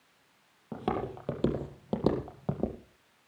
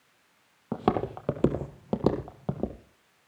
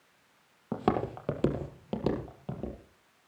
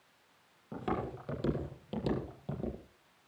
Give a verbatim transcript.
(no speech)